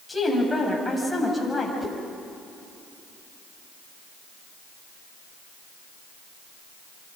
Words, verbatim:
She and her brother are so much alike.